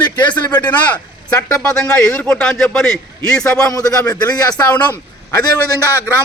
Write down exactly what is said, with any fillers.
కేసులు పెట్టినా చట్టబద్ధంగా ఎదుర్కొంటామని చెప్పని ఈ సభాముఖంగా మేము తెలియజేస్తా ఉన్నాం. అదేవిధంగా గ్రామ